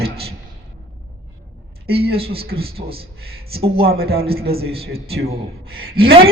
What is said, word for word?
ኢየሱስ ክርስቶስ ጽዋ መድኃኒት ለዘይሴትዮ